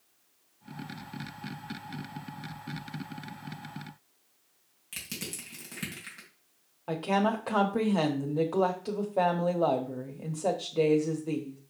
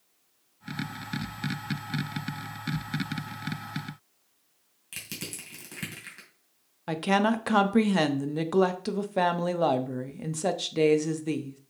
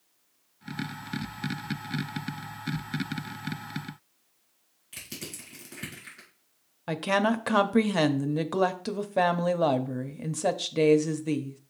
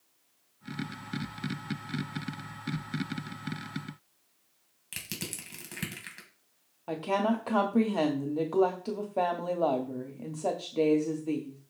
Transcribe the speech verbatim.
I cannot comprehend the neglect of a family library in such days as these.